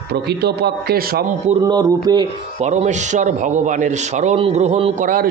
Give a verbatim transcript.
প্রকৃতপক্ষে সম্পূর্ণরূপে পরমেশ্বর ভগবানের শরণ গ্রহণ করার